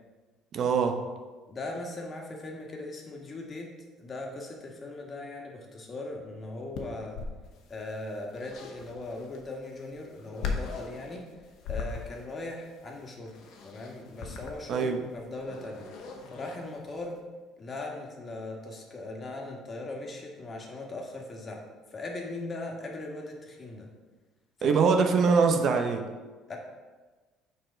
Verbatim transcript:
اه. ده مثل معاه في فيلم كده اسمه ديو ديت. ده قصة الفيلم ده يعني باختصار ان هو آه برادلي اللي هو روبرت داوني جونيور اللي هو البطل يعني آه كان رايح عنده شغل تمام، بس هو شغله ايوه. بيبقى في دولة تانية. فراح المطار لقى إن التسك... لقى إن الطيارة مشيت عشان هو اتأخر في الزحمة. فقابل مين بقى؟ قابل الواد التخين ده. يبقى هو ده الفيلم اللي انا قصدي عليه.